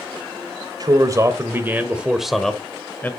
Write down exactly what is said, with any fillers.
Chores often began before sunup, and